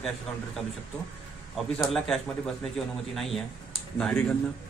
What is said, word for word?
Cash counter चालू शकतो. ऑफिसरला कॅशमध्ये बसण्याची अनुमती नाही आहे. नागरिकांना